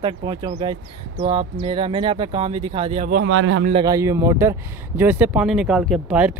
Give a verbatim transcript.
तक पहुँचा हूँ गाइस। तो आप मेरा मैंने अपना काम भी दिखा दिया। वो हमारे हमने लगाई हुई मोटर जो इससे पानी निकाल के बाहर